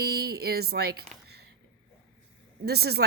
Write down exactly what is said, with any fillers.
is like, this is like